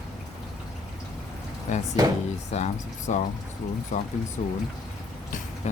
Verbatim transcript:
แปดสี่ สามสิบสอง ศูนย์สองเป็นศูนย์